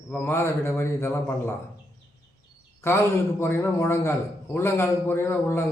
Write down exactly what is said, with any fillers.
இப்போ மாதவிடை வலி இதெல்லாம் பண்ணலாம். கால்களுக்கு போகிறீங்கன்னா முழங்கால், உள்ளங்காலுக்கு போகிறீங்கன்னா உள்ளங்கால்.